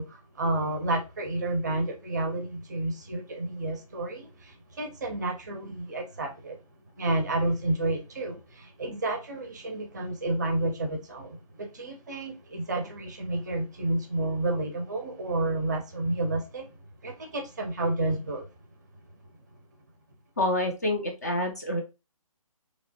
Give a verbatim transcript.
uh, let creator bend reality to suit the uh, story, kids and naturally accept it, and adults enjoy it too. Exaggeration becomes a language of its own. But do you think exaggeration make cartoons more relatable or less realistic? I think it somehow does both. Well, I think it adds